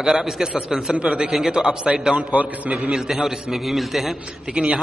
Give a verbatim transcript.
अगर आप इसके सस्पेंशन पर देखेंगे तो अपसाइड डाउन फोर्क इसमें भी मिलते हैं और इसमें भी मिलते हैं, लेकिन यहाँ